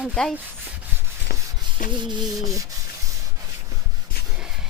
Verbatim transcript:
Guys, hey.